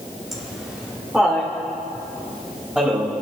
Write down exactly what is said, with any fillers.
Hi. Hello.